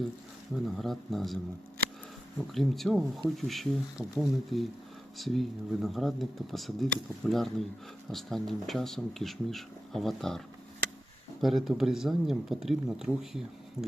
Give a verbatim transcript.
виноград на зиму. Окрім цього, хочу ще поповнити свій виноградник та посадити популярний останнім часом кішміш Аватар. Перед обрізанням потрібно трохи